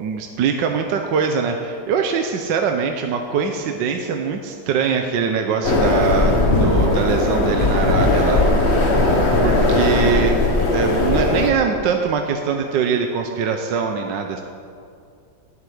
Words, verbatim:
explica muita coisa, né? Eu achei, sinceramente, uma coincidência muito estranha aquele negócio da, do, da lesão dele na Arábia, né? Porque é, nem é tanto uma questão de teoria de conspiração nem nada.